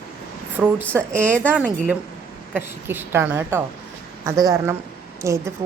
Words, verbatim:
Fruits ഏതാണെങ്കിലും കക്ഷിക്ക് ഇഷ്ടമാണ് കേട്ടോ. അത് കാരണം ഏത്